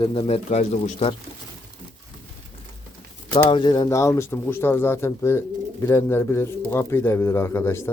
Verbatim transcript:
de metrajlı kuşlar. Daha önceden de almıştım. Kuşlar zaten bilenler bilir. Bu kapıyı da bilir arkadaşlar.